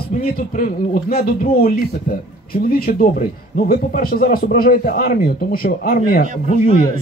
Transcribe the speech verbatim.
Мені тут одне до другого ліпите. Чоловіче добрий. Ну ви, по-перше, зараз ображаєте армію, тому що армія воює